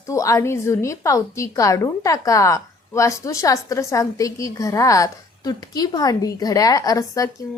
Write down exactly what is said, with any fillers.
तू आणि जुनी पावती काढून टाका. वास्तुशास्त्र सांगते की घरात तुटकी भांडी, घड्याळ, आरसा किंवा